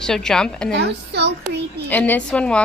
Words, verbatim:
So jump and then. That was so creepy. And this one walks.